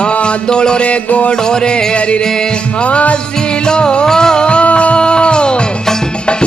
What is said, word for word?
हाँ दौड़ो रे गोड़ो रे हरी रे हाँ सीलो